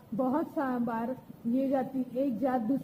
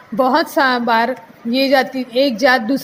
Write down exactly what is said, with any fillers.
बहुत सा बार ये जाति एक जात दूसरी